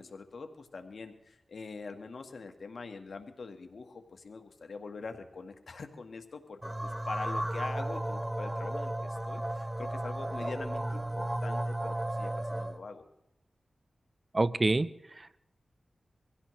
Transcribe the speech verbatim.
Sobre todo, pues también, eh, al menos en el tema y en el ámbito de dibujo, pues sí me gustaría volver a reconectar con esto, porque pues para lo que hago y como que para el trabajo en el que estoy, creo que es algo medianamente importante, pero pues sí, ya casi no lo hago. Ok.